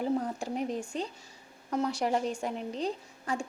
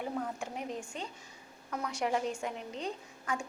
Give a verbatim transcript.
మాత్రమే వేసి మసాలా వేసానండి. అది